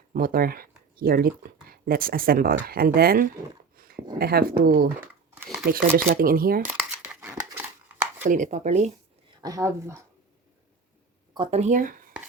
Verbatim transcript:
motor here. Let's assemble. And then I have to make sure there's nothing in here. Clean it properly. I have cotton here.